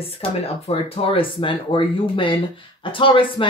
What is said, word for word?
It's coming up for a Taurus man, or you men, a Taurus man